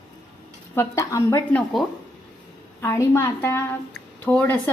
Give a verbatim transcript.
फक्त आंबट नको. आणि मग आता थोडंसं